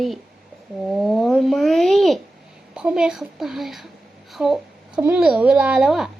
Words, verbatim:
โอ้ไม่พ่อแม่เขาตายค่ะเขาเขาไม่เหลือเวลาแล้วอ่ะ